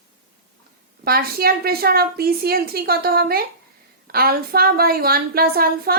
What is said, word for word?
Partial pressure of P C L three কত হবে? Alpha by one plus alpha